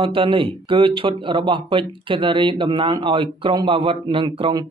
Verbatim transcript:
ตอนนี้คือชุดระบบปิดแคตารีดำนางอ้อยกรงบาวัดหนึ่งกรง